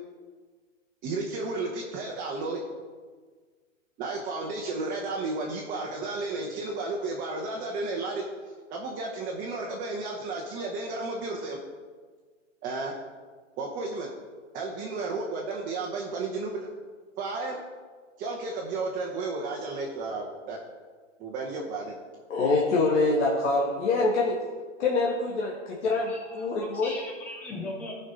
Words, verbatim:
Yiri rule ki te da loy. Na foundation red army wan yi bar ka le ne kin ba lu be bar da de ne ladi. Kabu get in the binor ka be nyal na chinya dengar mo birse. Eh ko ko yime al binor ro wa dan biya ban pan jinu fae chon ke ka biyo ten we wa ja le ta bu ban yem ba ne. Eh chule da khar yen kan kenen ku jra kitra ku ri